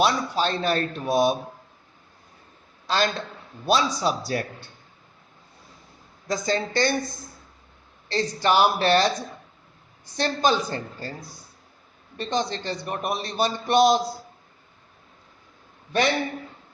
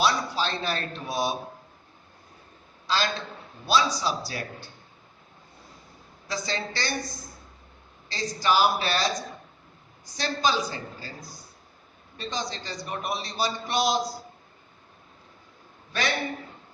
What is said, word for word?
one finite verb and one subject. The sentence is termed as simple sentence because it has got only one clause. When